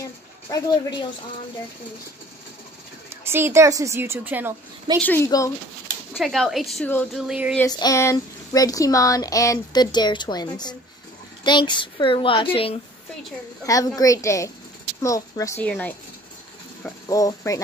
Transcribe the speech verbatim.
and regular videos on Derek Moves. See, there's his YouTube channel. Make sure you go check out H two O Delirious and Redkeymon and the Dare Twins. Thanks for watching. Have a great day. Well, rest of your night. Well, right now.